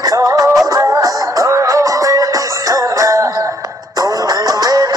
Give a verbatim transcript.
सोना ओ मेरी सोना तुम मेरी